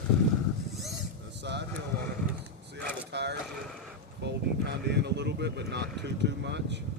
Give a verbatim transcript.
The side hill on it, see how the tires are folding kind of in a little bit, but not too, too much.